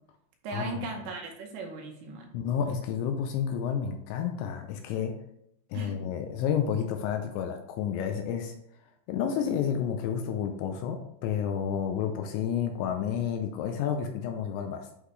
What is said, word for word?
Te va a Ah, encantar, estoy segurísima. no, es que el Grupo cinco igual me encanta. Es que eh, soy un poquito fanático de la cumbia. Es, es, no sé si decir como que gusto culposo, pero Grupo cinco Américo, es algo que escuchamos igual bastante.